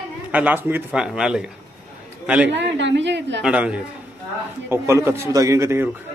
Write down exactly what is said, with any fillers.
last मुगीत ಮೇಲೆ ಈಗ ಮೇಲೆ ಡ್ಯಾಮೇಜ್ ಆಗಿತ್ತಲ್ಲ ಡ್ಯಾಮೇಜ್ ಆಗಿತ್ತು ಅವು ಕಲ್ಲು ಕತ್ತಿಸ್ಬಿಟ್ಟಾಗ ಹೆಂಗೈತೆ